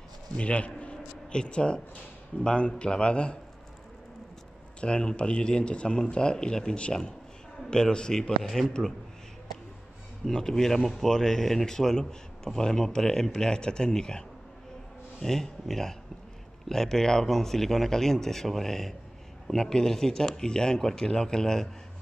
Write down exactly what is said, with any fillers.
Mirad, estas van clavadas, traen un palillo de dientes, están montadas y la pinchamos. Pero si, por ejemplo, no tuviéramos por eh, en el suelo, pues podemos emplear esta técnica. ¿Eh? Mirad, la he pegado con silicona caliente sobre unas piedrecitas y ya en cualquier lado que la